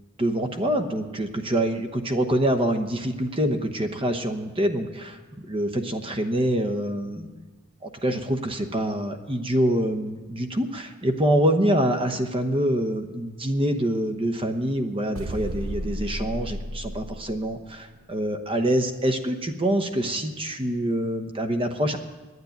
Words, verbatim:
devant toi, donc que que tu as que tu reconnais avoir une difficulté, mais que tu es prêt à surmonter, donc le fait de s'entraîner, heu, en tout cas, je trouve que c'est pas idiot, heu, du tout et pour en revenir à à ces fameux, heu, dîners de de famille où voilà, des fois il y a des il y a des échanges et que tu te sens pas forcément, heu, à l'aise. Est-ce que tu penses que si tu, heu, avais une approche